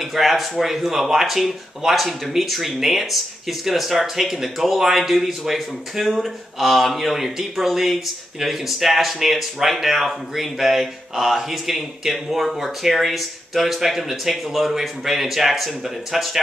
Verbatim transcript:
grabs for you. Who am I watching? I'm watching Dimitri Nance. He's going to start taking the goal line duties away from Kuhn. Um, you know, in your deeper leagues, you know, you can stash Nance right now from Green Bay. Uh, he's getting get more and more carries. Don't expect him to take the load away from Brandon Jackson, but in touchdown